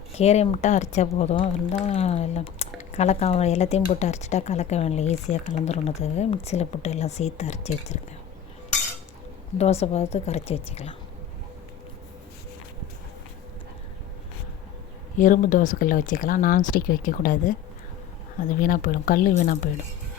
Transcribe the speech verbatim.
கீரையை மட்டும் அரைச்சா போதும், இருந்தால் எல்லாம் கலக்க எல்லாத்தையும் போட்டு அரைச்சிட்டா கலக்க வேண்டிய ஈஸியாக கலந்துருனது. மிக்சியில் போட்டு எல்லாம் சேர்த்து அரைச்சி வச்சுருக்கேன். தோசை பார்த்து கரைச்சி வச்சுக்கலாம். இரும்பு தோசைக்கல்ல வச்சுக்கலாம், நான்ஸ்டிக் வைக்கக்கூடாது, அது வீணாக போயிடும், கல் வீணாக போயிடும்.